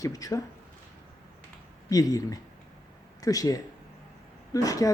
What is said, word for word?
iki buçuğa bir yirmi. Köşeye üç geldi.